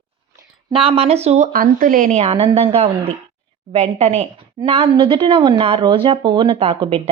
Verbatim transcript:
నా మనసు అంతులేని ఆనందంగా ఉంది. వెంటనే నా నుదుటిన ఉన్న రోజా పువ్వును తాకు బిడ్డ.